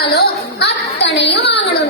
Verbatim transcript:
அத்தனையும் வாங்கணும்.